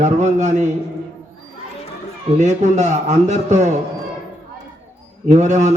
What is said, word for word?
గర్వంగాని లేకుండా అందరితో ఎవరేమన్నా